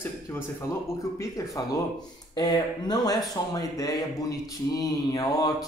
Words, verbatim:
que você falou, o que o Peter falou é, não é só uma ideia bonitinha, ó,